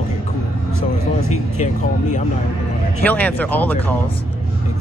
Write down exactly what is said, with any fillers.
Okay, cool. So as long as he can't call me, I'm not going to. He'll answer all the calls.